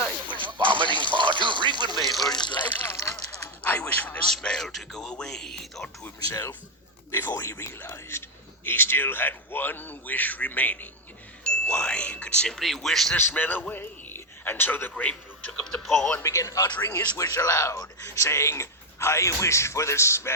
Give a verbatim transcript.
I was vomiting far too frequently for his liking. I wish for the smell to go away, he thought to himself, before he realized he still had one wish remaining. Why, he could simply wish the smell away. And so the grapefruit took up the paw and began uttering his wish aloud, saying, I wish for the smell.